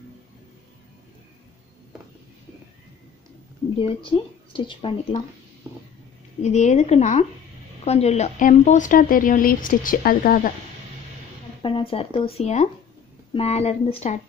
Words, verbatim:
இப்படி வச்சு ஸ்டிச் பண்ணிக்கலாம். இது எதுக்குன்னா கொஞ்சம் எம்போஸ்டாக தெரியும் லீஃப் ஸ்டிச், அதுக்காக கட் பண்ண சர்தோசியை மேலேருந்து ஸ்டார்ட்